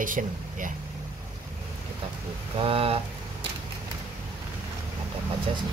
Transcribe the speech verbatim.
ya. Kita buka, ada kaca